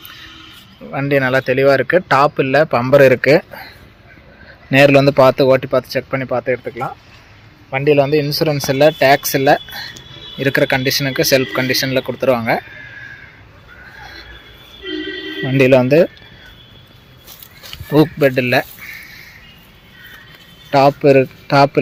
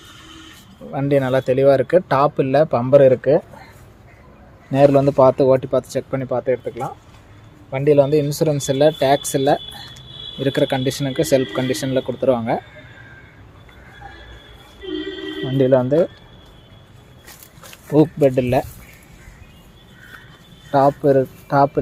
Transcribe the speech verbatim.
வண்டி நல்லா தெளிவாக இருக்குது. டாப் இல்லை, பம்பர் இருக்குது. நேரில் வந்து பார்த்து ஓட்டி பார்த்து செக் பண்ணி பார்த்து எடுத்துக்கலாம். வண்டியில் வந்து இன்சூரன்ஸ் இல்லை, டேக்ஸ் இல்லை. இருக்கிற கண்டிஷனுக்கு செல்ஃப் கண்டிஷனில் கொடுத்துருவாங்க. வண்டியில் வந்து ஊக் பெட் இல்லை, டாப் இரு டாப்